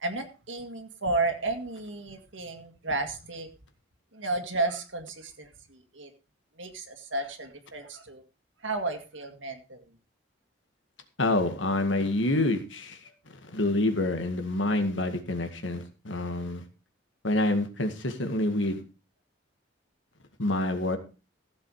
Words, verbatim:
I'm not aiming for anything drastic, you know, just consistency. It makes a, such a difference to how I feel mentally. Oh, I'm a huge believer in the mind body connection. Um, when I'm consistently with my work,